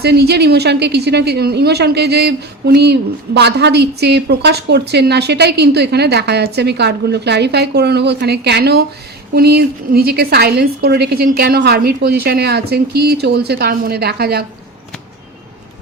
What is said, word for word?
যে নিজের ইমোশনকে কিছু না ইমোশনকে যে উনি বাধা দিচ্ছে, প্রকাশ করছেন না, সেটাই কিন্তু এখানে দেখা যাচ্ছে। আমি কার্ডগুলো ক্লারিফাই করে নেবো এখানে কেন উনি নিজেকে সাইলেন্স করে রেখেছেন, কেন হারমিট পজিশনে আছেন, কি চলছে তার মনে, দেখা যাক।